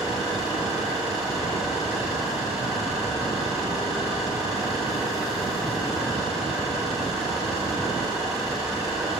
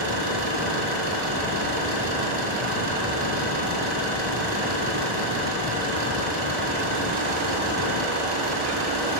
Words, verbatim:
(no speech)